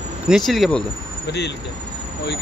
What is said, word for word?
Necha yilga bo'ldi? bir yilga.